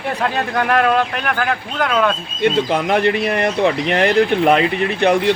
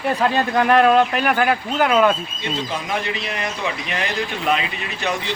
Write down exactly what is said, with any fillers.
ਇਹ ਸਾਡੀਆਂ ਦੁਕਾਨਾਂ ਦਾ ਰੌਲਾ ਪਹਿਲਾਂ ਸਾਡਾ ਖੂਹ ਦਾ ਰੌਲਾ ਸੀ। ਇਹ ਦੁਕਾਨਾਂ ਜਿਹੜੀਆਂ ਆ ਤੁਹਾਡੀਆਂ ਇਹਦੇ ਵਿੱਚ ਲਾਈਟ ਜਿਹੜੀ ਚੱਲਦੀ ਹੈ